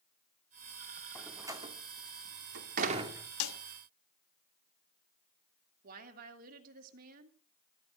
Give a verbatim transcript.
Why have I alluded to this man?